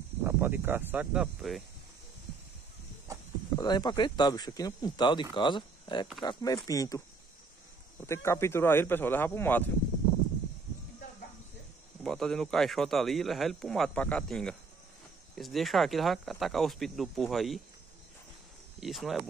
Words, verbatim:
Tapa de caçaco da pé. Não dá nem pra acreditar, bicho. Aqui no quintal de casa é pra comer pinto. Vou ter que capturar ele, pessoal, levar pro mato, viu? Botar dentro do caixote ali e levar ele pro mato, pra caatinga. Se deixar aqui, ele vai atacar os pintos do povo aí. Isso não é bom.